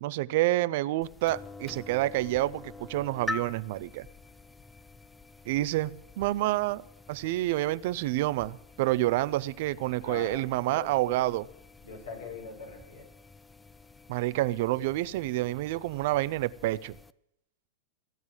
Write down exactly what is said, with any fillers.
no sé qué, me gusta, y se queda callado porque escucha unos aviones, marica. Y dice, mamá, así, obviamente en su idioma, pero llorando, así que con el, con el mamá ahogado. Yo sé a qué video te refieres. Marica, yo lo vi, vi ese video, a mí me dio como una vaina en el pecho.